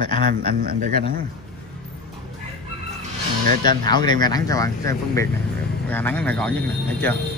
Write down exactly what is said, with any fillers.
anh anh anh để gà nắng để cho anh Thảo đem gà nắng cho bạn xem phân biệt này. Gà nắng là gọn nhất này, thấy chưa?